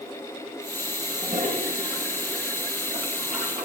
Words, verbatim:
(no speech)